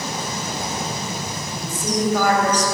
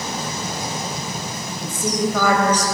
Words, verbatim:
See the farmers